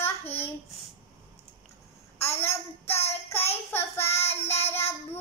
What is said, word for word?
I love